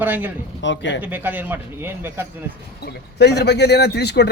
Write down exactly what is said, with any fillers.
ಬರಂಗಿಲ್ರಿ ಓಕೆ ಬೇಕಾದ್ರೆ ಏನ್ ಮಾಡ್ರಿ ಏನ್ ಬೇಕಾದ್ರೆ ತಿನ್ನಿಸ್ರಿ ಓಕೆ ಸೊ ಇದ್ರ ಬಗ್ಗೆ ಏನಾದ್ರು ತಿಳಿಸ್ಕೊಡ್ರಿ